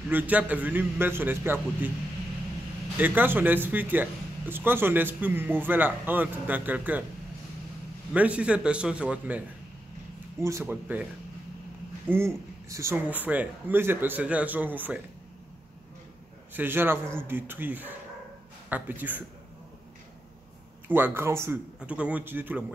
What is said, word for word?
le diable est venu mettre son esprit à côté. Et quand son esprit, qui est, quand son esprit mauvais là entre dans quelqu'un, même si cette personne c'est votre mère, ou c'est votre père, ou ce sont vos frères, ou même ces gens-là sont vos frères, ces gens-là vont vous détruire à petit feu, ou à grand feu. En tout cas, ils vont utiliser tous les moyens.